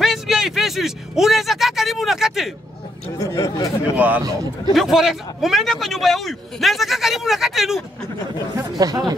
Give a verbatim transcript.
Facebook ya Facebook unaweza kaa karibu na kate. Ndio for example, umeenda kwa nyumba ya huyu. Naweza kaa karibu na kate nu.